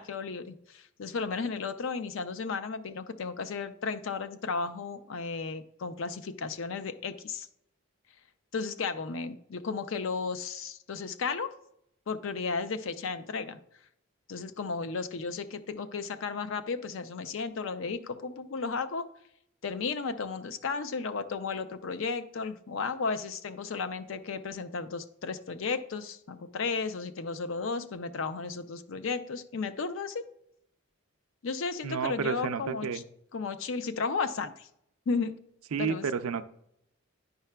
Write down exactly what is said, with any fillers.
quedo libre. Entonces, por lo menos en el otro, iniciando semana, me pidieron que tengo que hacer treinta horas de trabajo eh, con clasificaciones de X. Entonces, ¿qué hago? Me, como que los, los escalo por prioridades de fecha de entrega. Entonces, como los que yo sé que tengo que sacar más rápido, pues a eso me siento, los dedico, pum, pum, pum, los hago, termino, me tomo un descanso y luego tomo el otro proyecto, lo hago. A veces tengo solamente que presentar dos, tres proyectos, hago tres, o si tengo solo dos, pues me trabajo en esos dos proyectos y me turno así. Yo sé, siento que No, lo pero llevo se nota como, ch- que como chill, sí trabajo bastante, sí, pero pero se nota